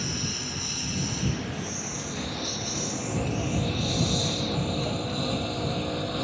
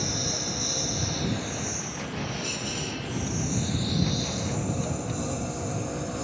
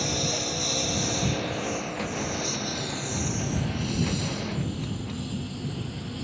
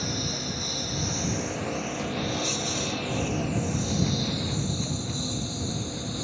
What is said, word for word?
(no speech)